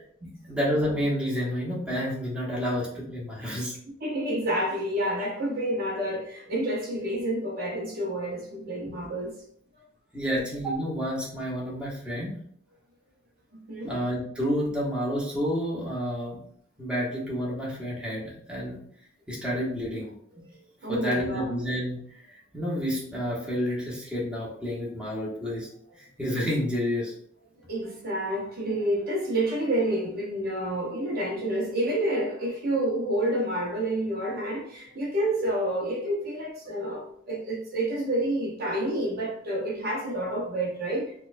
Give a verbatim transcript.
That was the main reason why, you know, parents did not allow us to play marbles. Exactly. Yeah, that could be another interesting reason for parents to avoid us from playing marbles. Yeah, actually, you know, once my one of my friend Hmm. uh, threw the marble so uh, badly to one of my friend head, and he started bleeding. For Oh that my is the God. reason, you know, we uh, felt a little scared now playing with marble because it's, it's very injurious. Exactly. It is literally very in, in, uh, you know dangerous. Even uh, if you hold a marble in your hand, you can so you can feel it's uh, it, it's it is very tiny, but uh, it has a lot of weight, right?